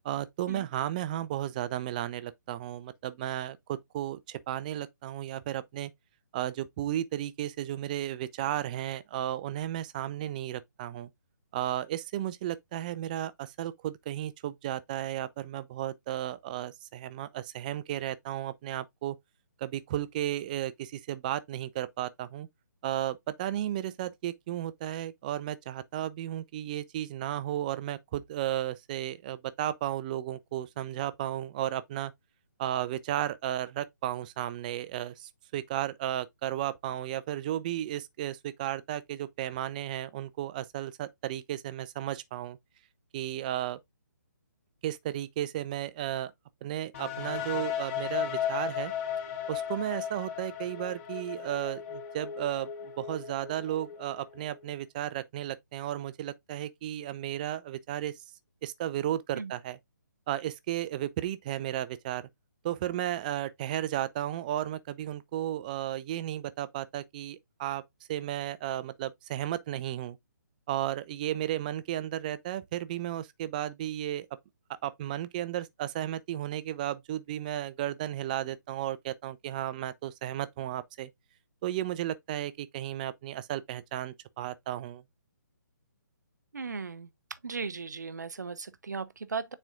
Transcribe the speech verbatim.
अ, तो मैं हुँ। हाँ में हाँ बहुत ज़्यादा मिलाने लगता हूँ, मतलब मैं खुद को छिपाने लगता हूँ या फिर अपने अ, जो पूरी तरीके से जो मेरे विचार हैं अ, उन्हें मैं सामने नहीं रखता हूँ। अ, इससे मुझे लगता है मेरा असल खुद कहीं छुप जाता है या फिर मैं बहुत अ अ, सहमा अ, सहम के रहता हूँ अपने आप को, कभी खुल के अ, किसी से बात नहीं कर पाता हूँ। अ, पता नहीं मेरे साथ ये क्यों होता है और मैं चाहता भी हूँ कि ये चीज़ ना हो और मैं खुद अ, से अ, बता पाऊँ लोगों को, समझा पाऊँ और अपना अ, विचार अ, रख पाऊँ सामने अ, स्वीकार अ, करवा पाऊँ या फिर जो भी इस क स्वीकारता के जो पैमाने हैं, उनको असल स तरीके से मैं समझ पाऊँ कि अ किस तरीके से मैं अ, अपने अपना जो अ, मेरा विचार है, उसको मैं ऐसा होता है कई बार कि अ, जब अ, बहुत ज़्यादा लोग अ, अपने-अपने विचार रखने लगते हैं और मुझे लगता है कि अ, मेरा विचार इस इसका विरोध हुँ। करता है। अ, इसके विपरीत है मेरा विचार, तो फिर मैं अ, ठहर जाता हूँ और मैं कभी उनको अ, ये नहीं बता पाता कि आपसे मैं अ, मतलब सहमत नहीं हूँ और ये मेरे मन के अंदर रहता है, फिर भी मैं उसके बाद भी ये अप अ, अब मन के अंदर असहमति होने के बावजूद भी मैं गर्दन हिला देता हूँ और कहता हूँ कि हाँ, मैं तो सहमत हूँ आपसे। तो ये मुझे लगता है कि कहीं मैं अपनी असल पहचान छुपाता हूँ। हुँ। जी, जी, जी, मैं समझ सकती हूँ आपकी बात।